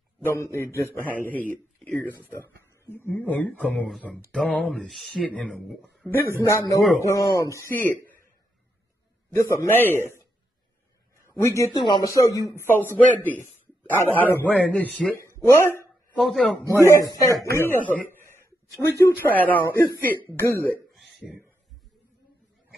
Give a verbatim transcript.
Don't need just behind your head, ears and stuff. You know, you come over with some dumb shit in the This is not no world. dumb shit. This a mask. We get through, I'm going to show you folks wear this. I don't wearing this shit. What? Folks ain't wearing yes, this shit. Yes, we do try it on. It fit good. Shit.